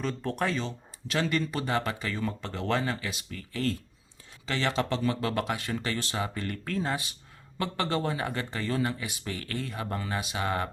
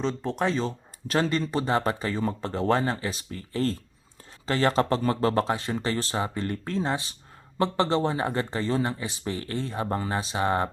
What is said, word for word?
road po kayo, dyan din po dapat kayo magpagawa ng S P A. Kaya kapag magbabakasyon kayo sa Pilipinas, magpagawa na agad kayo ng S P A habang nasa